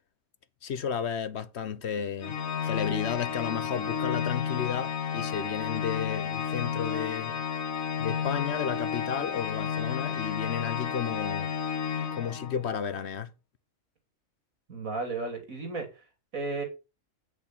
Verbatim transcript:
Sí suele haber bastantes celebridades que a lo mejor buscan la tranquilidad y se vienen del centro de, de España, de la capital o de Barcelona y vienen aquí como, como sitio para veranear. Vale, vale. Y dime, eh,